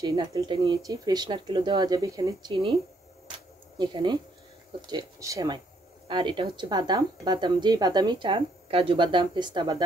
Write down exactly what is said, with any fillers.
সেই নারকেলটা নিয়েছি, ফ্রেশ নারকেলও দেওয়া যাবে, এখানে চিনি, এখানে হচ্ছে সেমাই, আর এটা হচ্ছে বাদাম, বাদাম যেই বাদামই চান, কাজু বাদাম, পেস্তা বাদাম।